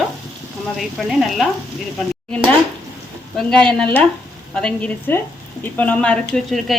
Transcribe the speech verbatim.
நம்ம வெயிட் பண்ணி நல்லா இது பண்ணிங்கன்னா வெங்காயம் நல்லா வதங்கிருச்சு. இப்போ நம்ம அரைச்சி வச்சுருக்க